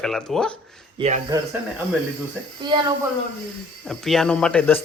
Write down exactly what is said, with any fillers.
પેલા તો યાર ઘર છે ને અમે લીધું છે પિયાનો પર લોન લીધું પિયાનો માટે દસ